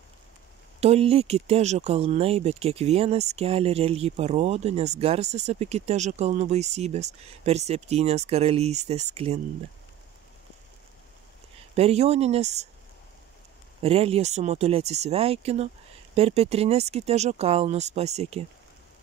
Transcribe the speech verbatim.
Toli Kitežo kalnai, bet kiekvienas kelią reljį parodo, nes garsas apie Kitežo kalnų baisybės per septynias karalystės sklinda. Per Jonines reljė su Motule atsisveikino, per Petrines Kitežo kalnus pasiekė.